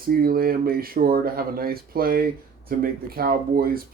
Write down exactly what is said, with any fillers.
CeeDee Lamb made sure to have a nice play to make the Cowboys